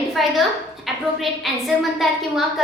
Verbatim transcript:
identify the appropriate answer म्हणतात किंवा